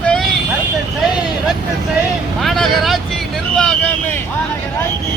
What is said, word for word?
மாநகராட்சி நிர்வாகமே மாநகராட்சி